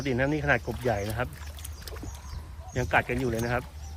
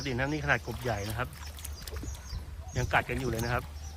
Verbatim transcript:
ดินน้ำนี่ขนาดกบใหญ่นะครับยังกัดกันอยู่เลยนะครับ